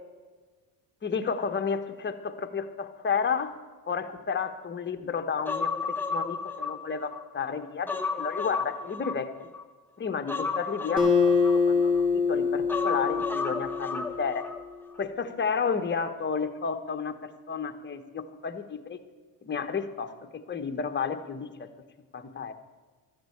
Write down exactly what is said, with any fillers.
Ti dico cosa mi è successo proprio stasera. Ho recuperato un libro da un mio carissimo amico che lo voleva buttare via, dicendo: guarda che i libri vecchi, prima di buttarli via, quando titoli particolari bisogna farli vedere. Questa sera ho inviato le foto a una persona che si occupa di libri e mi ha risposto che quel libro vale più di centocinquanta euro.